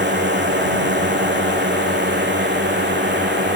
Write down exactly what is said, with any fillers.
(no speech)